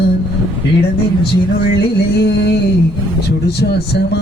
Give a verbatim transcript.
ഇടനെഞ്ചിനുള്ളിലെ ചുടുശ്വാസമാ